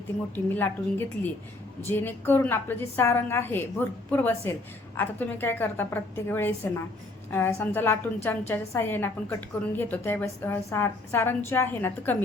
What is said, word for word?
ती मोठी मी लाटून घेतली, जेणेकरून आपलं जे सारंग आहे भरपूर बसेल. आता तुम्ही काय करता, प्रत्येक वेळेस ना समजा लाटून चमच्याच्या साह्याने आपण कट करून घेतो, त्यावेळेस सार सारंग जे आहे ना तर कमी